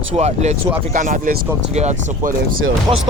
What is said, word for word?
Two athletes, two African athletes come together to support themselves. Custom